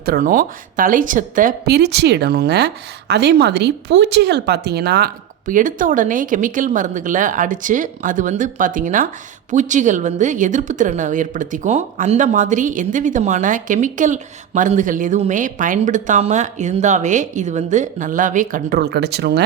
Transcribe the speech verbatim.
எடுத்துடணும், தலைச்சத்தை பிரித்து இடணுங்க. அதே மாதிரி பூச்சிகள் பார்த்திங்கன்னா எடுத்த உடனே கெமிக்கல் மருந்துகளை அடித்து அது வந்து பார்த்திங்கன்னா பூச்சிகள் வந்து எதிர்ப்பு திறனை ஏற்படுத்திக்கும். அந்த மாதிரி எந்த விதமான கெமிக்கல் மருந்துகள் எதுவுமே பயன்படுத்தாமல் இருந்தாவே இது வந்து நல்லாவே கண்ட்ரோல் கிடச்சிருங்க.